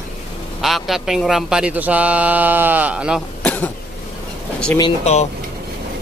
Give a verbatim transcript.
Aakyat pa yung rampa dito sa ano, simento.